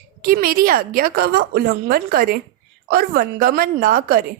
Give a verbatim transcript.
कि मेरी आज्ञा का वह उल्लंघन करें और वनगमन ना करें।